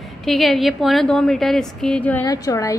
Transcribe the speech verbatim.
ठीक है। ये पौने दो मीटर इसकी जो है ना चौड़ाई